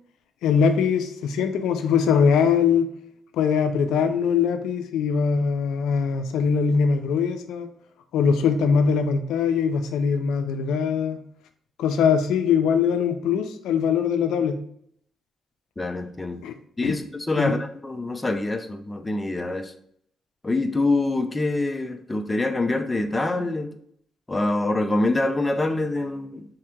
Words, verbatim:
El lápiz se siente como si fuese real, puedes apretarlo el lápiz y va a salir la línea más gruesa, o lo sueltas más de la pantalla y va a salir más delgada. Cosas así que igual le dan un plus al valor de la tablet. Claro, entiendo. Y eso, eso la verdad no, no sabía eso, no tenía idea de eso. Oye, ¿y ¿tú qué? ¿Te gustaría cambiarte de tablet? ¿O, o recomiendas alguna tablet en,